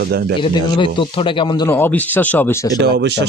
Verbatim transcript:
এটা থেকে তথ্যটা কেমন যেন অবিশ্বাস্য অবিশ্বাস্য এটা অবিশ্বাস্য